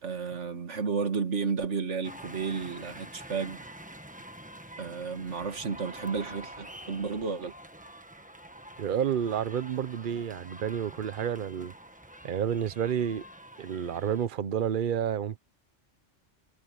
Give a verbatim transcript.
أه بحب برضه البي ام دبليو اللي هي الكوبيه الهاتشباك. أه معرفش انت بتحب الحاجات اللي برضه ولا لأ؟ يعني العربيات برضو دي عجباني وكل حاجة. أنا ال... يعني أنا بالنسبة لي العربية المفضلة ليا ممكن